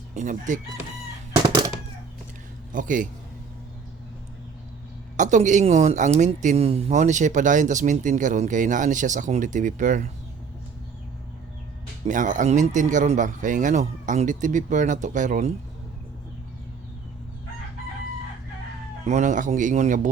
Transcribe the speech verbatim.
inabtik. Okay. Atong giingon ang maintain mao ni siya padayon tas maintain karon kay naa ni siya sa akong D T B pair. Ang, ang maintain karon ba kay ngano ang D T B pair na to karon mo nang akong giingon nga